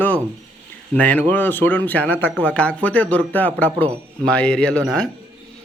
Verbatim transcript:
నేను కూడా చూడడం చాలా తక్కువ, కాకపోతే దొరుకుతా అప్పుడప్పుడు మా ఏరియాలోన.